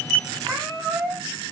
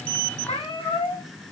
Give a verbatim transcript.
(no speech)